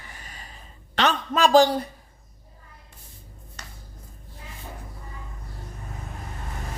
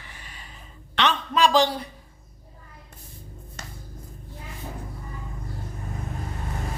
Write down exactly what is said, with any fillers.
เอามาเบิ่ง